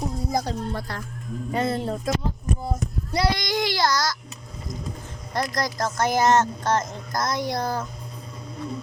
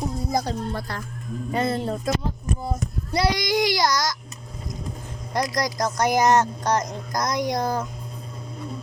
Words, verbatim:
laki mata. Ano, tumakbo. Nahihiya. Agad to, kaya kain tayo.